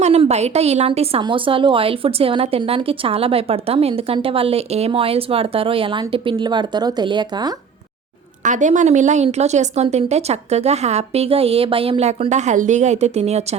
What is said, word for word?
మనం బయట ఇలాంటి సమోసాలు ఆయిల్ ఫుడ్స్ ఏమైనా తినడానికి చాలా భయపడతాం, ఎందుకంటే వాళ్ళు ఏం ఆయిల్స్ వాడతారో ఎలాంటి పిండిలు వాడతారో తెలియక. అదే మనం ఇలా ఇంట్లో చేసుకొని తింటే చక్కగా హ్యాపీగా ఏ భయం లేకుండా హెల్తీగా అయితే తినేయొచ్చు.